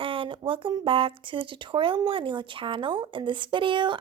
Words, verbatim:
and welcome back to the Tutorial Millennial channel. In this video,